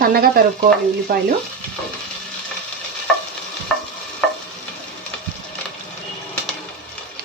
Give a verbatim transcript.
సన్నగా తరుక్కోవాలి ఉల్లిపాయలు.